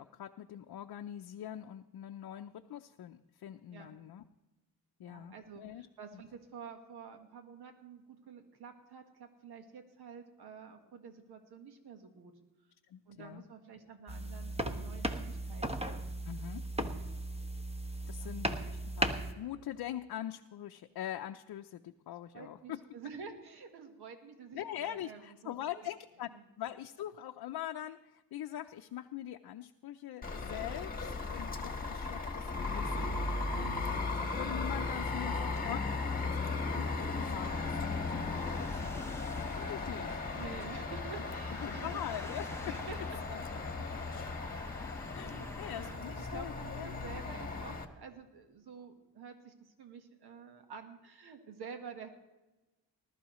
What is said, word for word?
auch gerade mit dem Organisieren und einen neuen Rhythmus finden ja. dann, ne? Ja. Also was, was jetzt vor, vor ein paar Monaten gut geklappt hat, klappt vielleicht jetzt halt äh, aufgrund der Situation nicht mehr so gut. Stimmt, und da ja. muss man vielleicht nach einer anderen neuen Möglichkeit. Mhm. Das sind gute Denkansprüche, äh, Anstöße, die brauche ich auch. Mich, das, das freut mich, dass ich. Nee, ehrlich, so weit denke ich an, weil ich suche auch immer dann, wie gesagt, ich mache mir die Ansprüche selbst. Hört sich das für mich äh, an, selber der